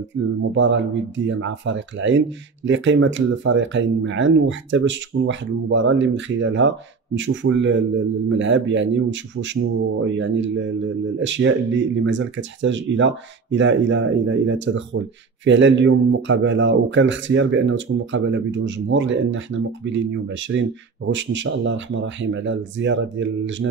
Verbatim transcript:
المباراة الودية مع فريق العين لقيمة الفريقين معا، وحتى باش تكون واحد المباراة اللي من خلالها نشوفوا الملعب يعني ونشوفوا شنو يعني الاشياء اللي اللي مازال كتحتاج الى الى الى الى الى التدخل. فعلا اليوم المقابله وكان الاختيار بانه تكون مقابله بدون جمهور، لان احنا مقبلين يوم عشرين غشت ان شاء الله الرحمن الرحيم على الزياره ديال اللجنه